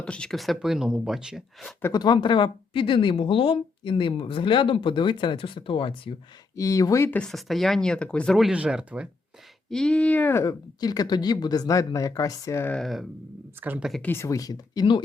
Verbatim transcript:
трошечки все по-іному бачить. Так от вам треба під іним углом, іним взглядом подивитися на цю ситуацію і вийти з состояння такої, з ролі жертви. І тільки тоді буде знайдена якась, скажімо так, якийсь вихід. І, ну,